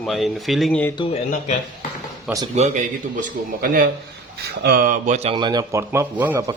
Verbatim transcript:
main feelingnya itu enak ya, maksud gue kayak gitu bosku. Makanya uh, buat yang nanya port map, gue nggak pakai